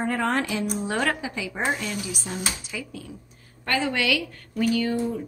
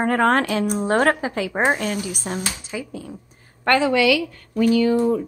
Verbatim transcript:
turn it on and load up the paper and do some typing. By the way, when you